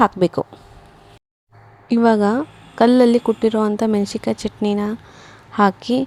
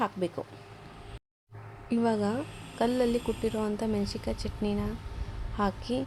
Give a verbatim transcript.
ಹಾಕಬೇಕು. ಇವಾಗ ಕಲ್ಲಲ್ಲಿ ಕುಟ್ಟಿರುವಂಥ ಮೆಣಸಿನ್ಕಾಯಿ ಚಟ್ನಿನ ಹಾಕಿ